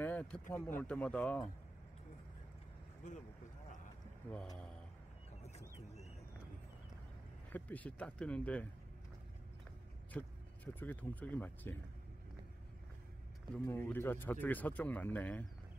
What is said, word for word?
네, 태풍 한 번 올 때마다. 이걸로 먹고 살아. 와. 햇빛이 딱 뜨는데, 저, 저쪽이 동쪽이 맞지? 그러면 우리가 저쪽이 서쪽 맞네.